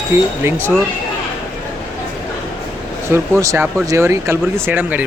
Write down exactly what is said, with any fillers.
ಲಿಂಗಸೂರು, ಸುರ್ಪುರ್, ಶಾಪುರ್, ಜೇವರ್ಗಿ, ಕಲಬುರಗಿ, ಸೇಡಂ ಗಾಡಿ